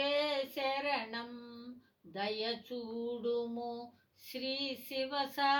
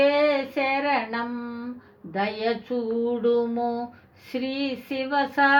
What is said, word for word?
శరణం దయచూడుము శ్రీ శివ